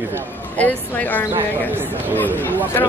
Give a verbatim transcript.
It's like R and B, I guess. I don't